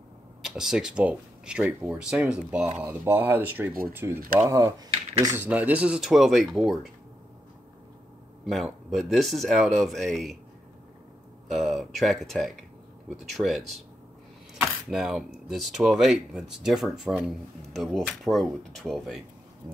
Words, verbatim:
a six volt straight board, same as the Baja. The Baja had a straight board too. The Baja, this is not. This is a twelve eight board mount, but this is out of a uh, Track Attack with the treads. Now this twelve eight, it's different from the Wolf Pro with the twelve eight.